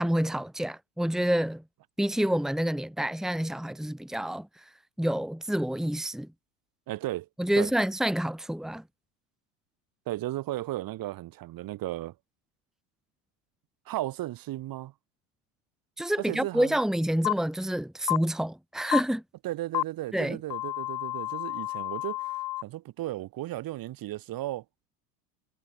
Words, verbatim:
他们会吵架。我觉得比起我们那个年代，现在的小孩就是比较有自我意识。哎、欸，对，我觉得算算一个好处啦。对，就是会会有那个很强的那个好胜心吗？就是比较不会像我们以前这么就是服从。对对对对对对对对对对对对对，就是以前我就想说不对，我国小六年级的时候，